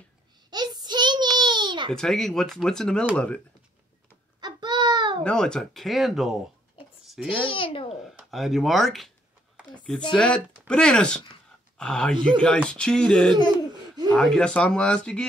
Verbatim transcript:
It's hanging. It's hanging. What's what's in the middle of it? A bow. No, it's a candle. It's a candle. It? On your mark. It's Get set. set. Bananas. Ah, oh, you guys cheated. I guess I'm last again.